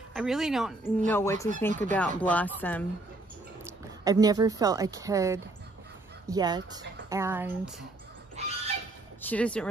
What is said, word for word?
I really don't know what to think about Blossom. I've never felt a kid yet, and she doesn't really